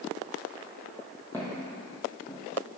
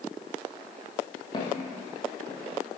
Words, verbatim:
(no speech)